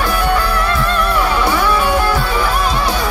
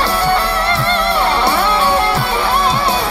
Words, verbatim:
(no speech)